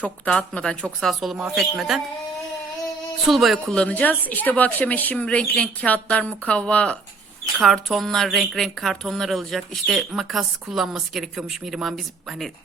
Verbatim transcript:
çok dağıtmadan, çok sağ solu mahvetmeden sulu boya kullanacağız. İşte bu akşam eşim renk renk kağıtlar, mukavva, kartonlar, renk renk kartonlar alacak. İşte makas kullanması gerekiyormuş Mihrimah'ın. Biz hani